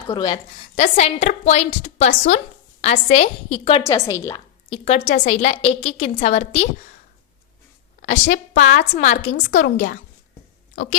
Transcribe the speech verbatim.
करूयात. तर centre point पासून असे इकडच्या साईडला इकडच्या साईडला एक एक इंचावरती असे पाच मार्किंग्स करून घ्या. ओके.